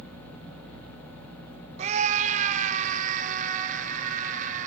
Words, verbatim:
(no speech)